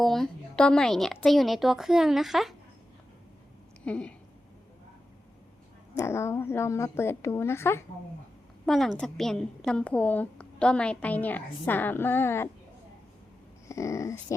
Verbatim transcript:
ตัวใหม่เนี่ยจะอยู่ในตัวเครื่องนะคะเดี๋ยวเราลองมาเปิดดูนะคะว่าหลังจากเปลี่ยนลำโพงตัวใหม่ไปเนี่ยสามารถเสียง